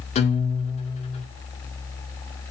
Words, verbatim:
(no speech)